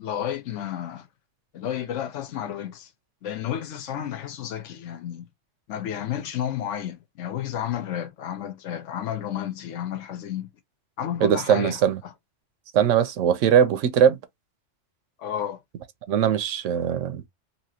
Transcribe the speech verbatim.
لغاية ما اللي هو إيه بدأت أسمع لويجز، لأن ويجز الصراحة أنا بحسه ذكي يعني، ما بيعملش نوع معين. يعني ويجز عمل راب، عمل تراب، عمل رومانسي، عمل حزين، عمل ايه ده؟ كل استنى حاجة. استنى استنى بس، هو في راب وفي تراب؟ اه بس انا مش